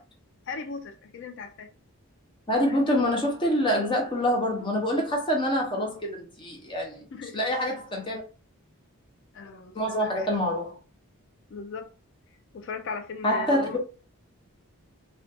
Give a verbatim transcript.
هاري بوتر اكيد انت عارفاه. هاري بوتر، ما انا شفت الاجزاء كلها برضه، ما انا بقول لك حاسه ان انا خلاص كده، انت يعني مش لاقي حاجه تستمتعي انا معظم الحاجات المعروفه. بالظبط. واتفرجت على فيلم حتى